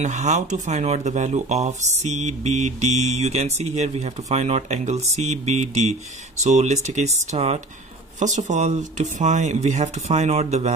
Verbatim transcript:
How to find out the value of C B D? You can see here we have to find out angle C B D. So let's take a start. First of all, to find we have to find out the value